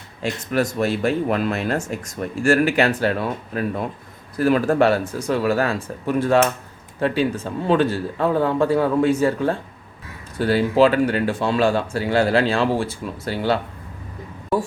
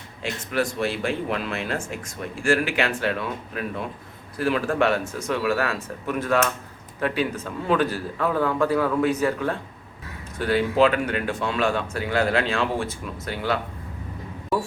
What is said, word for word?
X plus Y by one minus X Y. இது ரெண்டு cancel ஆகிடும் ரெண்டும். ஸோ இது மட்டும் தான் பேலன்ஸு. ஸோ இவ்வளோ தான் ஆன்சர். புரிஞ்சுதா? தேர்ட்டீன்த் சம் முடிஞ்சுது. அவ்வளோதான். பார்த்தீங்களா ரொம்ப ஈஸியாக இருக்குல்ல? ஸோ இதில் இம்பார்ட்டன்ட் ரெண்டு ஃபார்முலா தான். சரிங்களா? அதெல்லாம் ஞாபகம் வச்சுக்கணும். சரிங்களா?